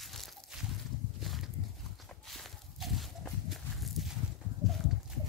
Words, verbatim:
(no speech)